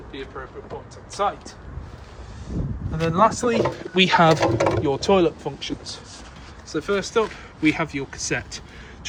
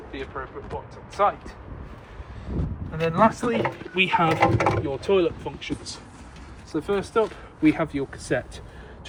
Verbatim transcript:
the appropriate points on site. And then lastly, we have your toilet functions. So first up, we have your cassette.